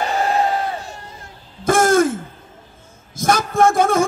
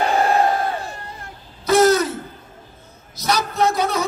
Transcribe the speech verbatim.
দুই শাপলা গণ